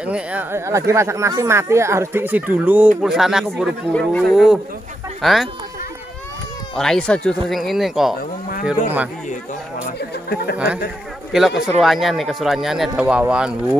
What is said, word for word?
Lagi masak nasi mati ya, harus diisi dulu pulsanya, aku buru-buru. Hah? Ora iso justru sing ini kok di rumah. Hah? Kilo keseruannya nih, keseruannya nih ada Wawan.